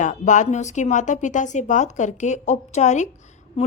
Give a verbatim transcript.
बाद में उसके माता पिता से बात करके औपचारिक